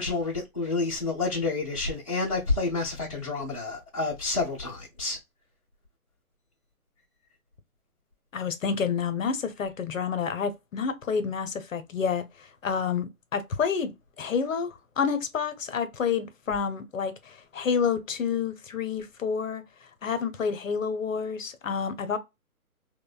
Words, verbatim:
original re release in the Legendary Edition, and I played Mass Effect Andromeda uh, several times. I was thinking now, Mass Effect Andromeda, I've not played Mass Effect yet. Um, I've played Halo on Xbox. I played from like Halo two, three, four. I haven't played Halo Wars. Um, I've